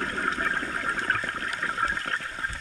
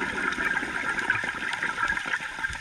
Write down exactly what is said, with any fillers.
(no speech)